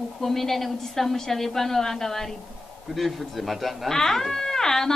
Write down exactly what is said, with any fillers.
Ukomenda nekuti samusha vepano vanga varipo. Kudi futi matanga. Ah.